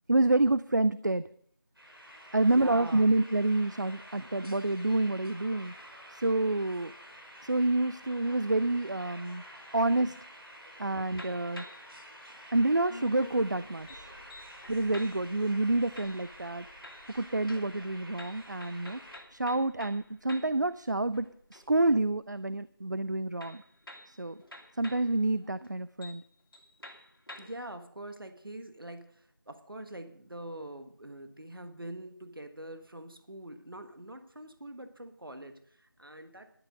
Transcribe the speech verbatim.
He was a very good friend to Ted. I remember a lot of Yeah. moments where he shouted at Ted, "What are you doing? What are you doing?" So, so he used to. He was very um, honest and uh, and did not sugarcoat that much. It was very good. You you need a friend like that who could tell you what you're doing wrong and you know shout and sometimes not shout but scold you uh, when you when you're doing wrong. So sometimes we need that kind of friend. Yeah, of course. Like he's like, of course, like the uh, they have been together from school, not not from school, but from college, and that